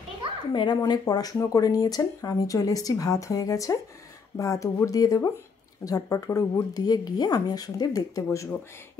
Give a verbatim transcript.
তো ম্যাডাম অনেক পড়াশুনো করে নিয়েছেন, আমি চলে এসেছি, ভাত হয়ে গেছে, ভাত উবুর দিয়ে দেবো। ঝটপট করে উবুর দিয়ে গিয়ে আমি আর সন্দীপ দেখতে বসবো।